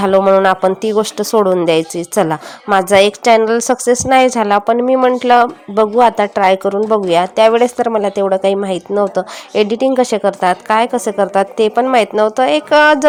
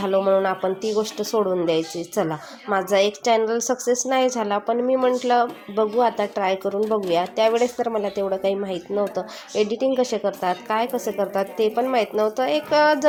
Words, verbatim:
झालो म्हणून आपण ती गोष्ट सोडून द्यायची. चला, माझा एक चॅनल सक्सेस नाही झाला, पण मी म्हटलं बघू आता, ट्राय करून बघूया. त्यावेळेस तर मला तेवढं काही माहीत नव्हतं, एडिटिंग कसे करतात, काय कसं करतात ते पण माहीत नव्हतं. एक